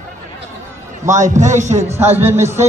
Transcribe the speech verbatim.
My patience has been mistaken.